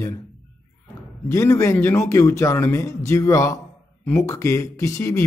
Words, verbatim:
जिन व्यंजनों के उच्चारण में जिह्वा मुख के किसी भी